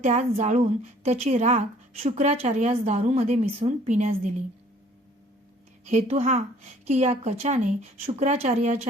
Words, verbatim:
त्यात जाळून त्याची राख शुक्राचार्यास दारूमध्ये मिसळून पिण्यास दिली. हेतू हा की या कचाने शुक्राचार्याच्या